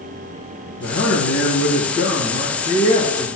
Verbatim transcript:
The hunter man with his gun might see us.